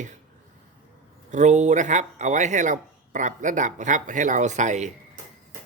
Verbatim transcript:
รูนะครับเอาไว้ให้เราปรับระดับนะครับให้เราใส่